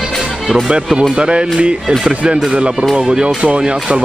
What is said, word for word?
Roberto Pontarelli e il presidente della Prologo di Ausonia, Salvatore